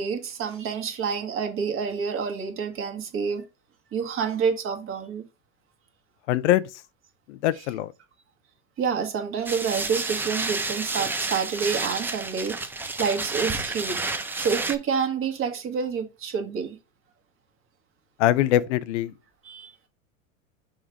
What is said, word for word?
It's sometimes flying a day earlier or later can save you hundreds of dollars. Hundreds? That's a lot. Yeah, sometimes the prices difference between Sat- Saturday and Sunday flights is huge. So if you can be flexible, you should be. I will definitely